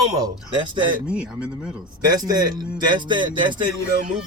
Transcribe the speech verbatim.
That's that. That's me. I'm in the middle. That's that. That's that. That's that. You know, movie.